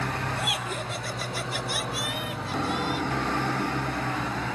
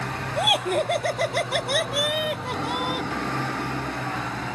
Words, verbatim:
(no speech)